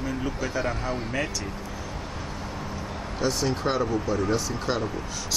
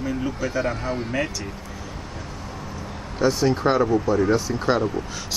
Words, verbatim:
I mean, look better than how we met it. That's incredible, buddy. That's incredible.